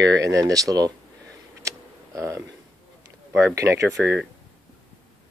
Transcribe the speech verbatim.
here, and then this little um, barb connector for